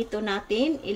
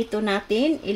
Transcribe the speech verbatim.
Ito natin